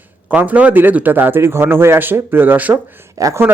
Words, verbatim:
Cornflour দিলে দুধটা তাড়াতাড়ি ঘন হয়ে আসে। প্রিয় দর্শক, এখন